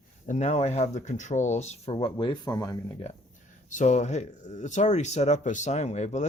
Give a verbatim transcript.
And now I have the controls for what waveform I'm going to get. So hey, it's already set up as sine wave, but let's